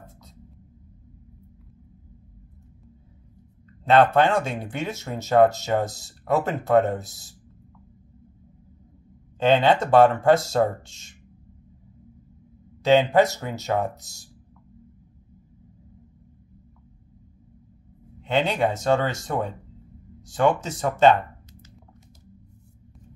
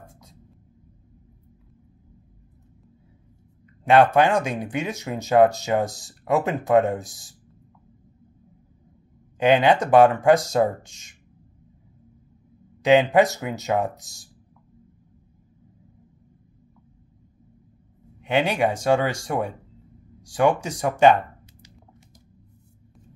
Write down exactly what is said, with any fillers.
Now, final thing, the video screenshot shows open photos. And at the bottom, press search. Then press screenshots. And hey guys, all there is to it. So hope this helped out.